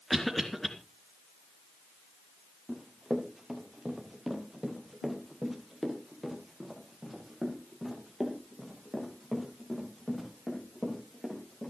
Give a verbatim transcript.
(no speech)